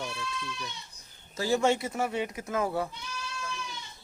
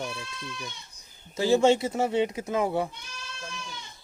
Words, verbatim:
ठीक है। तो ये भाई कितना वेट कितना होगा?